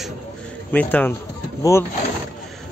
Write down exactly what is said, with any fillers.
ميتان بوض